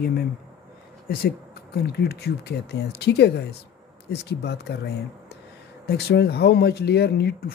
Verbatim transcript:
M M ऐसे concrete cube कहते हैं। ठीक है गाइस, इसकी बात कर रहे हैं। Next one, how much layer need to